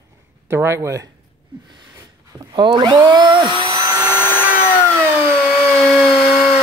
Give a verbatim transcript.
the right way. All aboard!